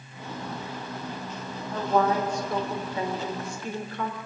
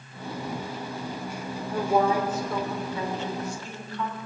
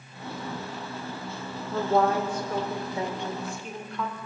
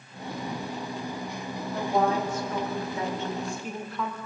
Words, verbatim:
The wide scope of vengeance even conquered